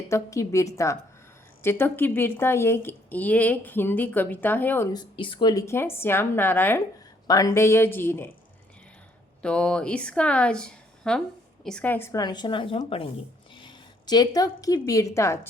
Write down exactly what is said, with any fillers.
चेतक की वीरता। चेतक की वीरता ये ये एक हिंदी कविता है और इसको लिखे श्याम नारायण पांडेय जी ने। तो इसका आज हम इसका एक्सप्लेनेशन आज हम पढ़ेंगे। चेतक की वीरता।